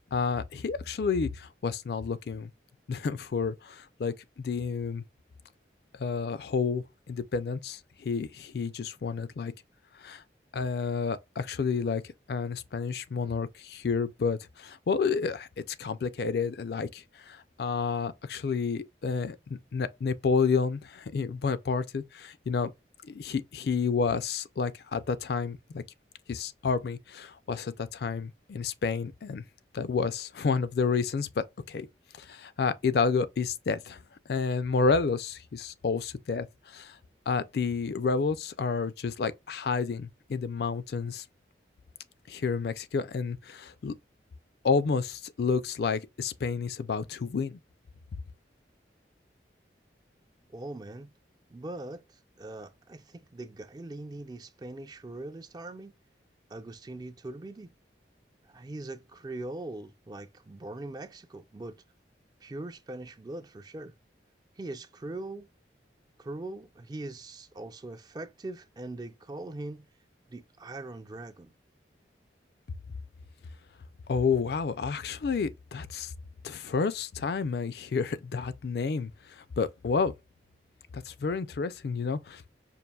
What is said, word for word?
Uh, he actually was not looking for like the uh, whole independence. He he just wanted like uh, actually like an Spanish monarch here, but well, eh, it's complicated. Like uh, actually, uh, N- Napoleon eh, Bonaparte, you know, he he was like at that time like his army was at that time in Spain, and that was one of the reasons. But okay, uh, Hidalgo is dead, and Morelos is also dead. Uh, the rebels are just like hiding in the mountains here in Mexico, and l- almost looks like Spain is about to win. Oh man, but uh, I think the guy leading the Spanish Royalist army, Agustin de Iturbide, he's a Creole, like born in Mexico, but pure Spanish blood for sure. He is cruel, cruel. He is also effective, and they call him the Iron Dragon. Oh wow! Actually, that's the first time I hear that name. But wow, that's very interesting. You know,